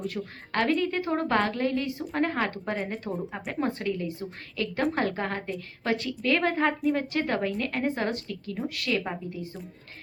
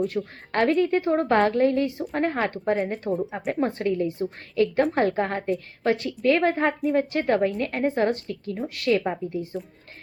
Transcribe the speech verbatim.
છું। આવી રીતે થોડો ભાગ લઈ લઈશું અને હાથ ઉપર એને થોડું આપણે મસળી લઈશું એકદમ હલકા હાથે। પછી બે હાથની વચ્ચે દબાઈને એને સરસ ટિક્કીનો શેપ આપી દઈશું।